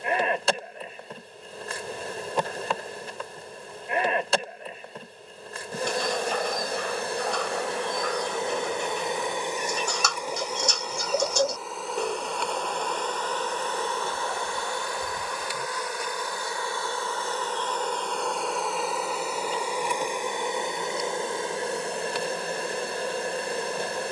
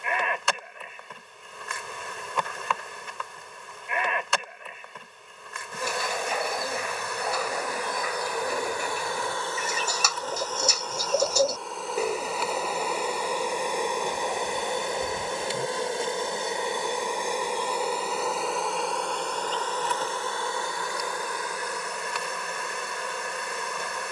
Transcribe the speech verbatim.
(no speech)